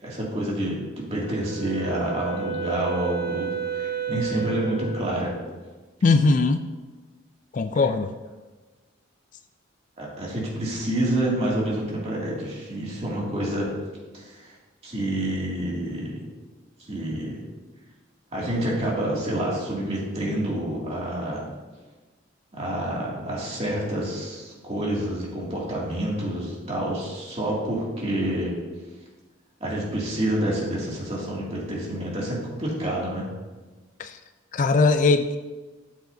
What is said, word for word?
Essa coisa de, de pertencer a, a um lugar ou a um grupo, nem sempre ela é muito clara. Uhum. Concordo. A, a gente precisa, mas ao mesmo tempo é difícil, é uma coisa que, que a gente acaba, sei lá, submetendo a, a, a certas coisas e comportamentos e tal, só porque a gente precisa dessa, dessa sensação de pertencimento. Isso é complicado, né? Cara, é,